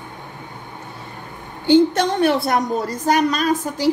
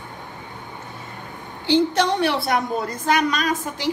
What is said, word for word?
Então, meus amores, a massa tem